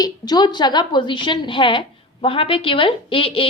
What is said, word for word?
जो जगह पोजीशन है वहां पे केवल ए ए